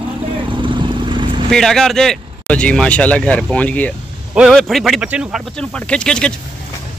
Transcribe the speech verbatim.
भीड़ा कर दे जी। माशाल्लाह घर पहुंच गया। ओए ओए फड़ी फड़ी बच्चे नू फड़, बच्चे नू फड़, खिच खिच खिच।